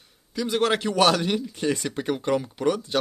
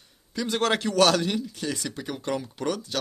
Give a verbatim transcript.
Temos agora aqui o Adrian, que é sempre aquele Chrome que pronto, já